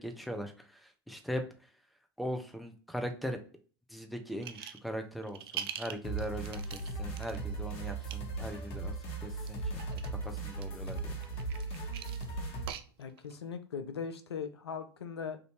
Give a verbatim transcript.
geçiyorlar. İşte hep olsun karakter, dizideki en güçlü karakter olsun. Herkese racon kessin. Herkese onu yapsın. Herkese asıp kessin. Şimdi kafasında oluyorlar. Ya kesinlikle. Bir de işte halkın da